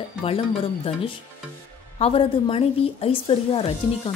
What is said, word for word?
வலம் வரும் தனுஷ், அவரது மனைவி ஐஸ்வர்யா ரஜினிகாந்த்